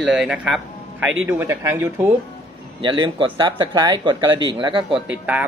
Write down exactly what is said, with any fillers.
เลยนะครับใครที่ดูมาจากทาง ยูทูบ อย่าลืมกด ซับสไครบ์ กดกระดิ่งแล้วก็กดติดตาม